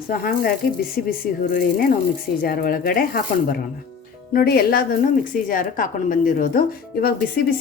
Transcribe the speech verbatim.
So ಹಾಗಾಗಿ ಬಿಸಿ ಬಿಸಿ ಹುರುಳಿನೇ ನಾವು mixie jar ಒಳಗಡೆ ಹಾಕೊಂಡು ಬರೋಣ. ನೋಡಿ ಎಲ್ಲದನ್ನು ಮಿಕ್ಸಿ ಜಾರಕ್ಕೆ ಹಾಕೊಂಡು ಬಂದಿರೋದು. ಇವಾಗ ಬಿಸಿ ಬಿಸಿ